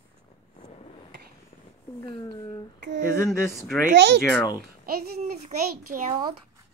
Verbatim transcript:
Good. Isn't this great, great, Gerald? Isn't this great, Gerald?